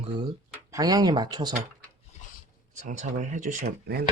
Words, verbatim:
그 방향에 맞춰서 장착을 해주시면